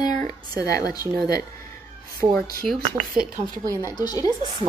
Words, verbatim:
there, so that lets you know that four cubes will fit comfortably in that dish. It is a small